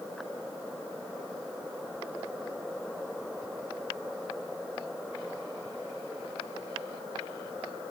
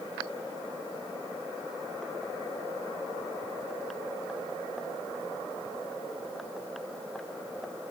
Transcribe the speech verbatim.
(no speech)